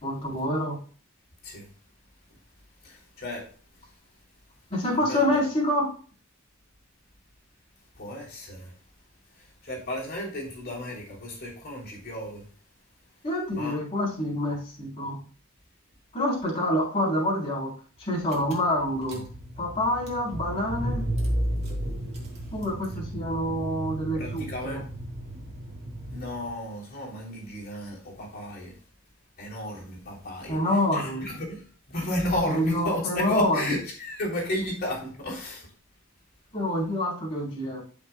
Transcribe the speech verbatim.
molto povero. Sì. Cioè... E se fosse il Messico? Può essere. Cioè, palesemente in Sud America, questo di qua non ci piove. Io direi quasi il Messico. Però aspetta, allora, guarda, guardiamo. Ce ne sono mango, papaya, banane. Come queste siano delle praticamente. No, sono manghi giganti o papaie. Enormi papaie. Enormi. Proprio enormi, no, no, enormi. Ma che gli danno? No, di altro che oggi è.